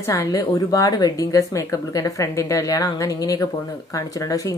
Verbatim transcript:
ചാനലിൽ ഒരുപാട് wedding guest makeup look, എന്റെ ഫ്രണ്ടിന്റെ കല്യാണം അങ്ങനെ ഇങ്ങനെയൊക്കെ പോകുന്നു കാണിച്ചിട്ടുണ്ട്. പക്ഷെ